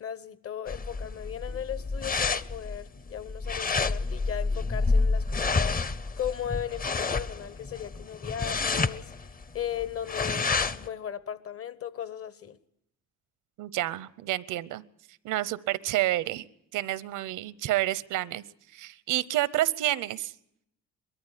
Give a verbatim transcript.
necesito enfocarme bien en el estudio para poder ya uno salir adelante y ya enfocarse en las cosas como de beneficio personal, que sería como viajes, eh, en donde mejor apartamento, cosas así. Ya, ya entiendo. No, súper chévere. Tienes muy chéveres planes. ¿Y qué otros tienes?